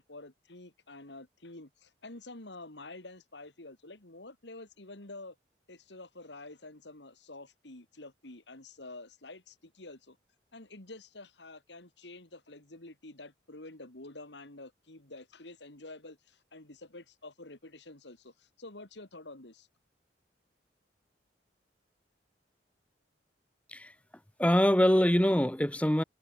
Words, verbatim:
for a thick and a thin, and some uh, mild and spicy also. Like more flavors, even the texture of a rice and some uh, softy, fluffy, and s- uh, slight sticky also. And it just uh, ha- can change the flexibility that prevent the boredom and uh, keep the experience enjoyable and dissipates of repetitions also. So, what's your thought on this? Uh, well, you know, if someone